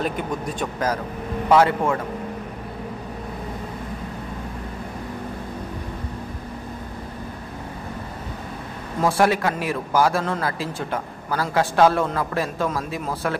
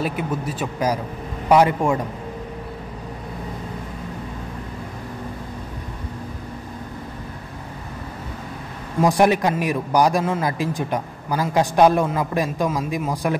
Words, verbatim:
వాళ్ళకి బుద్ధి చెప్పారు. పారిపోవడం. మొసలి కన్నీరు. బాధను నటించుట. మనం కష్టాల్లో ఉన్నప్పుడు ఎంతోమంది మొసలి